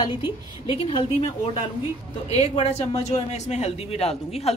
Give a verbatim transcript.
डाली थी, लेकिन हल्दी मैं और डालूंगी। तो एक बड़ा चम्मच जो है मैं इसमें हल्दी भी डाल दूंगी।